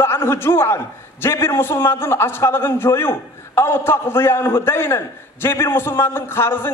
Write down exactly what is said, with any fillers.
anhu ju'an, je bir musulmandın açqalığın joyu, aw taqdiyanhu daynan, je bir musulmandın qarzın